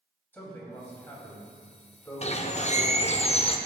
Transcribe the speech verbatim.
Something must happen, though